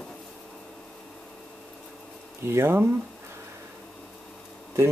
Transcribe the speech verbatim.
Yum.